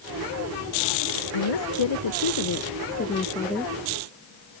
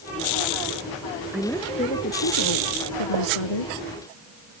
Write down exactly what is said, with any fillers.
Huh? What did you say? The grandfather?